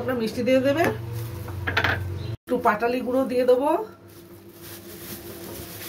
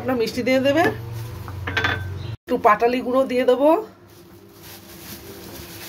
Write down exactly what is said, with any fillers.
মিষ্টি দিয়ে দেবে, একটু পাটালি গুঁড়ো দিয়ে দেবো,